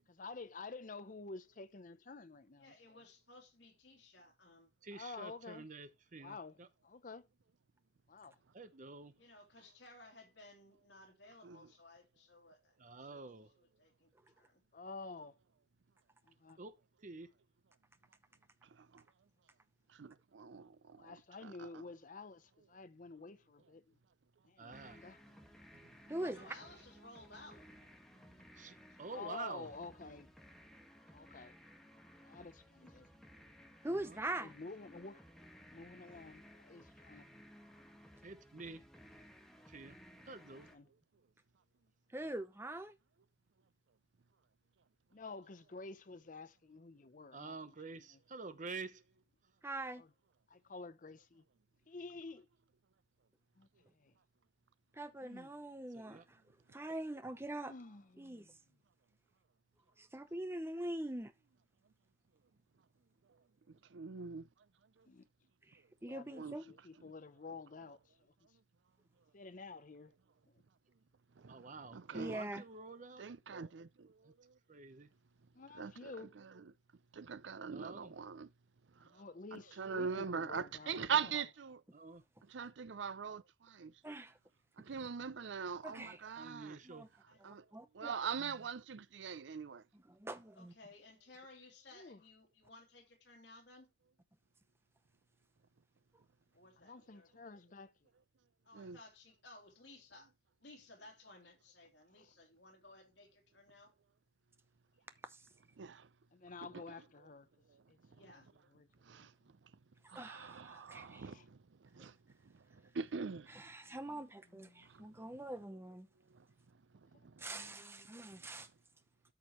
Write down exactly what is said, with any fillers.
Because I didn't I didn't know who was taking their turn right now. Yeah, it was So. supposed to be Tisha. Um. Oh, Tisha okay. turned that stream. Wow. Yep. Okay. Wow. Hello. You know, because Tara had been not available, so I so uh, so Oh. she was taking her turn. Oh. Okay. Okay. Last I knew it was Alice because I had went away for a bit. Ah. Okay. Who is that? Alice is rolled out. She, oh, oh wow. Okay. Okay. That explains it. Who is that? Moving, moving around. It's me. Hello. Who, huh? No, because Grace was asking who you were. Oh, Grace. Hello, Grace. Hi. I call her Gracie. Okay. Peppa, no. Sorry. Fine, I'll get up. Please. Stop being annoying. Mm. You're being so people that have rolled out, so it's fitting out here. Oh wow! Okay. Yeah. I think I did. That's crazy. I think I got, I think I got another oh. one. Oh, at least. I'm trying to remember. I think I did too. Uh-oh. I'm trying to think if I rolled twice. I can't remember now. Oh my god. I'm, well, I'm at one sixty-eight anyway. Okay, and Tara, you said you you want to take your turn now then? I don't think Tara's back yet. Oh, I thought she. Oh, it was Lisa. Lisa, that's what I meant to say then. Lisa, you want to go ahead and take your turn now? Yeah. And then I'll go after her. It's yeah. Come on, Pepper. We'll go in the living room. Come on.